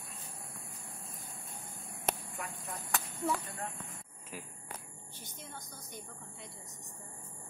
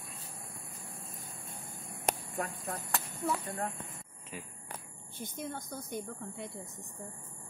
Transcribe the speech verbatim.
Drive, drive. Lock. Turn around. Okay. She's still not so stable compared to her sister.